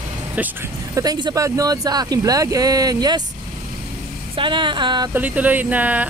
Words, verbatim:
Thank you sa pagnood sa aking vlog, and yes, sana uh, tuloy-tuloy na